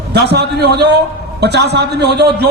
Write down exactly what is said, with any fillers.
दस आदमी हो जाओ, पचास आदमी हो जाओ, जो